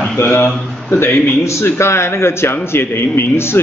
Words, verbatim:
的呢，这等于明示，刚才那个讲解等于明示。